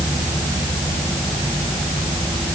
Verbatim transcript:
(no speech)